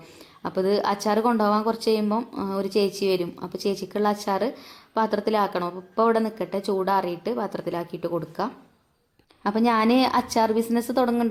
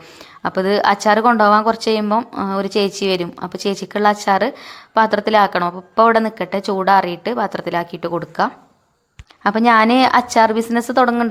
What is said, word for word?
അപ്പോൾ ഇത് അച്ചാർ കൊണ്ടുപോകാൻ കുറച്ച് കഴിയുമ്പം ഒരു ചേച്ചി വരും. അപ്പോൾ ചേച്ചിക്കുള്ള അച്ചാർ പാത്രത്തിലാക്കണം. അപ്പോൾ ഇപ്പോൾ ഇവിടെ നിൽക്കട്ടെ, ചൂടാറിയിട്ട് പാത്രത്തിലാക്കിയിട്ട് കൊടുക്കാം. അപ്പോൾ ഞാൻ അച്ചാർ ബിസിനസ് തുടങ്ങുന്നുണ്ട്